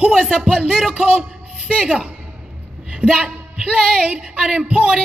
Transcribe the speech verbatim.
who was a political figure that played an important